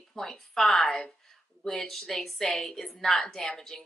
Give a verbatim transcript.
point five, which they say is not damaging